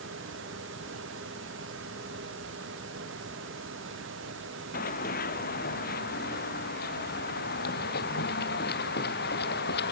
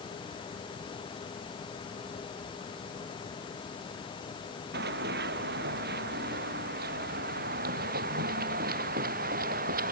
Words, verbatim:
(no speech)